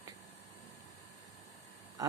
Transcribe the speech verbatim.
(no speech)